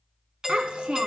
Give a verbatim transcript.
Upset